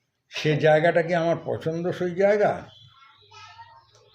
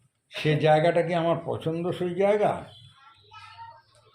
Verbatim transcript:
সে জায়গাটা কি আমার পছন্দসই জায়গা?